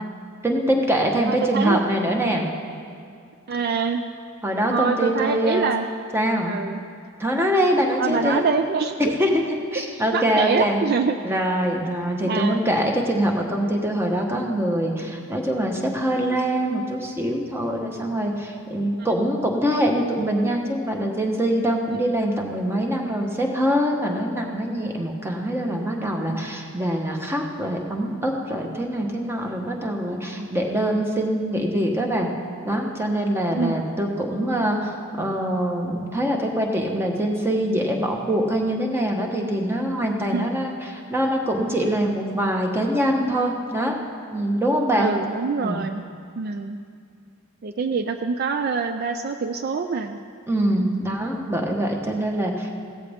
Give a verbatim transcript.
tính tính kể thêm cái trường hợp này nữa nè. À, hồi đó công thôi ty tôi thấy tôi ý là sao ừ. Thôi nói đi, bà nói thôi, trước bà đi. Nói đi. ok ok rồi rồi thì à. tôi muốn kể cái trường hợp ở công ty tôi hồi đó có người nói chung là sếp hơi la một chút xíu thôi, rồi xong rồi cũng cũng thế hệ như tụi mình nha, chứ không phải là Gen Z đâu, cũng đi làm tầm mười mấy năm rồi, sếp hơi và nói nặng nói nhẹ một cái đó là bắt đầu là về là khóc rồi ấm ức rồi thế này thế nọ, rồi bắt đầu là đệ đơn xin nghỉ việc các bạn đó. Cho nên là là tôi cũng uh, uh, thấy là cái quan điểm là Gen Z dễ bỏ cuộc hay như thế nào đó thì thì nó hoàn toàn nó nó nó nó cũng chỉ là một vài cá nhân thôi đó, ừ, đúng không bạn? Ừ, đúng rồi. Ừ. Thì cái gì nó cũng có đa số thiểu số mà. Ừ đó, bởi vậy cho nên là